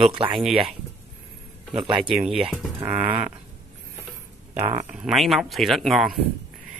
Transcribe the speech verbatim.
ngược lại như vậy, ngược lại chiều như vậy đó. Đó, máy móc thì rất ngon,